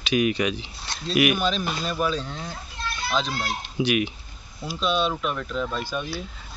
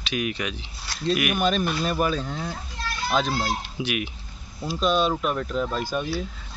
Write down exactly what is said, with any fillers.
ठीक है जी। ये, ये हमारे मिलने वाले हैं आजम भाई जी, उनका रोटावेटर है भाई साहब ये।